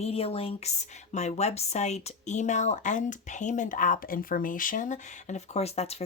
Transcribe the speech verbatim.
media links, my website, email, and payment app information. And of course, that's for